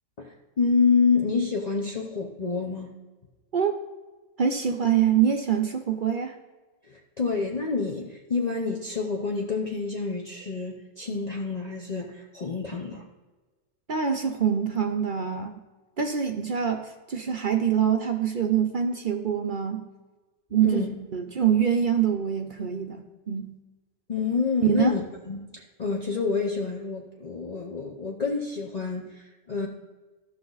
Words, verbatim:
嗯，你喜欢吃火锅吗？嗯，很喜欢呀。你也喜欢吃火锅呀？对，那你一般你吃火锅，你更偏向于吃清汤的还是红汤的？当然是红汤的啊，但是你知道，就是海底捞它不是有那个番茄锅吗？嗯，就是嗯呃这种鸳鸯的我也可以的。嗯，你嗯，那你呢？呃，其实我也喜欢，我我我我我更喜欢。